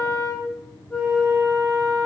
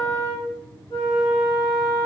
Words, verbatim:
(no speech)